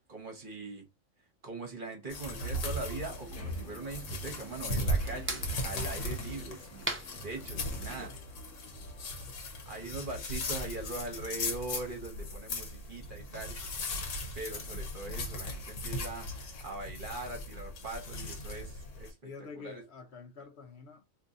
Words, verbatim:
Como si, como si la gente conociera toda la vida o como si fuera una discoteca, mano, en la calle, al aire libre, sin techo, sin nada. Hay unos barcitos ahí a los alrededores donde ponen musiquita y tal, pero sobre todo eso, la gente empieza a bailar, a tirar pasos y eso es espectacular. Fíjate que acá en Cartagena